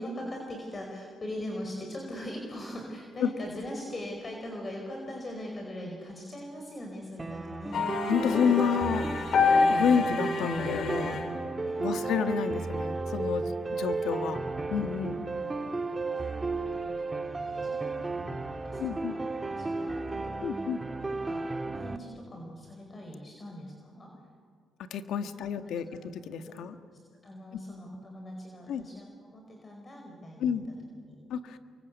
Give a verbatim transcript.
のかかってきた振りでもして、ちょっと一本何かずらして書いた方が良かったんじゃないかぐらいに感じちゃいますよね、それだとね。ほんとそんな雰囲気だったので、もう忘れられないんですよね、その状況は。うんうん。うんうん。うんうん。返事とかもされたりしたんですか？あ、結婚したよって言った時ですか？あの、うん。そのお友達がはい。私はこう思ってたんだみたいに言ったうん。時に。あ